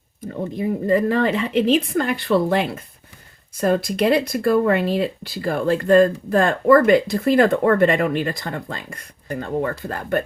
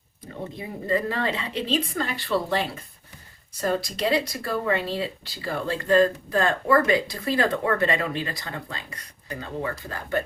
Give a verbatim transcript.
No, it, it needs some actual length. So to get it to go where I need it to go, like the, the orbit, to clean out the orbit, I don't need a ton of length. I think that will work for that. But